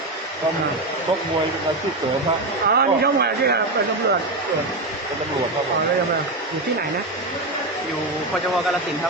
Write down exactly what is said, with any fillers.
ก็มาชกมวยเป็นอาชีพเสริมครับอ๋อนี่ชกมวยอาชีพเป็นตำรวจเป็นตำรวจครับผมอยู่ที่ไหนนะอยู่พจว.กาฬสินธุ์ครับ